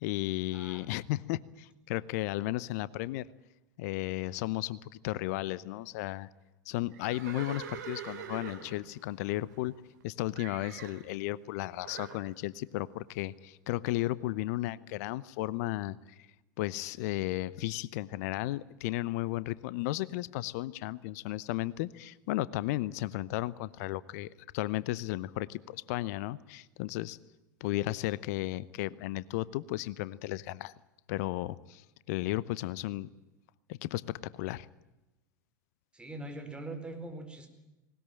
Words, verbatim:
y creo que al menos en la Premier eh, somos un poquito rivales, ¿no? O sea, son, hay muy buenos partidos cuando juegan el Chelsea contra el Liverpool. Esta última vez el, el Liverpool arrasó con el Chelsea, pero porque creo que el Liverpool viene en una gran forma, pues eh, física en general, tienen un muy buen ritmo. No sé qué les pasó en Champions, honestamente. Bueno, también se enfrentaron contra lo que actualmente es el mejor equipo de España, ¿no? Entonces, pudiera ser que, que en el tú a tú, pues simplemente les ganan. Pero el Liverpool se me hace un equipo espectacular. Sí, no, yo, yo le tengo muchis-